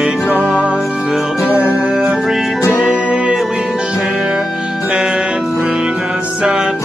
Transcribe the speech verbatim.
May God fill every day we share and bring us that